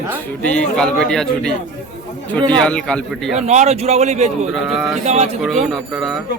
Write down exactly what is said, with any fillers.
ছুটি কালপেটিয়া ছুটি ছুটিয়াল কালপেটিয়া নর জোড়া বলি বেচবো করুন আপনারা।